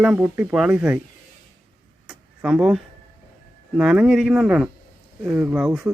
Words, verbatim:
എല്ലാം പൊട്ടി പാളീസായി. സംഭവം നനഞ്ഞിരിക്കുന്നുണ്ടാണ് ഗ്ലൗസ്